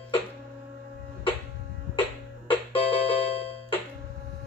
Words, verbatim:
(no speech)